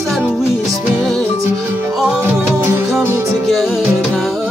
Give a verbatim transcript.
that we spent all coming together.